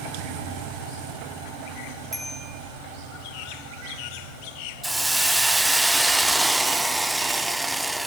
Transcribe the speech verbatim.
(no speech)